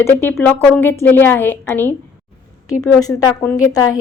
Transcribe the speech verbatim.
ते टीप लॉक करून घेतलेली आहे आणि टीप व्यवस्थित टाकून घेत आहे.